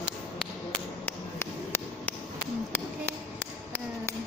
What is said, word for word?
Oke, okay. uh,